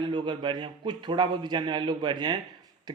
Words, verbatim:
लोग अगर बैठ जाएँ, कुछ थोड़ा बहुत भी जानने वाले लोग बैठ जाएँ तो